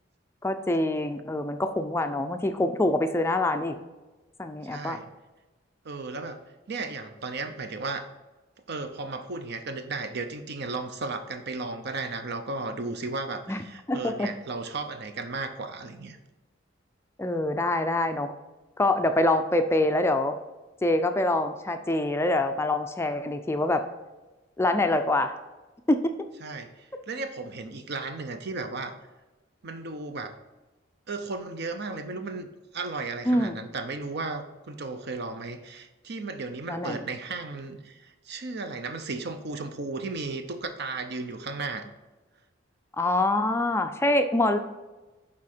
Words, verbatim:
ก็จริง เออ มันก็คุ้มกว่าเนาะ บางทีคุ้ม ถูกกว่าไปซื้อหน้าร้านอีก สั่งในใชแอปอะ เออ แล้วแบบ เนี่ย อย่างตอนเนี้ยหมายถึงว่า เออ พอมาพูดอย่างเงี้ยก็นึกได้ เดี๋ยวจริง ๆ อะลองสลับกันไปลองก็ได้นะ แล้วก็ดูซิว่าแบบ เออ เนี่ย เราชอบอันไหนกันมากกว่า อะไรเงี้ย เออ ได้ ๆ เนาะ ก็เดี๋ยวไปลองเป ๆ แล้วเดี๋ยวเจก็ไปลองชาจี แล้วเดี๋ยวมาลองแชร์กันอีกทีว่าแบบร้านไหนอร่อยกว่า ใช่ แล้วเนี่ยผมเห็นอีกร้านหนึ่งอะที่แบบว่ามันดูแบบ เออ คนมันเยอะมากเลย ไม่รู้มันอร่อยอะไรอืม ขนาดนั้น แต่ไม่รู้ว่าคุณโจเคยลองไหม ที่มัน เดี๋ยวนี้มรัานนเไหน? ปิดในห้าง มันชื่ออะไรนะ มันสีชมพู ๆ ที่มีตุ๊กตายืนอยู่ข้างหน้า อ๋อ ใช่ มอล